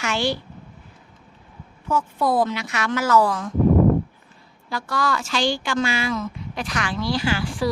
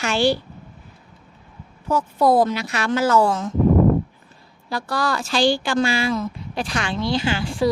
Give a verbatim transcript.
ใช้พวกโฟมนะคะมาลองแล้วก็ใช้กระมังกระถางนี้หาซื้อ